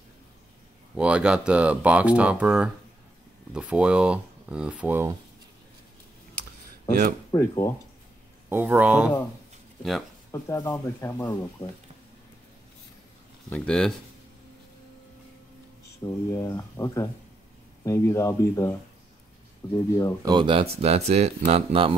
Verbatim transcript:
Well, I got the box Ooh. topper, the foil, and the foil. That's yep. pretty cool. Overall, put, uh, yep. Put that on the camera real quick. Like this? So yeah, okay. Maybe that'll be the, the video. Oh, that's that's it? Not not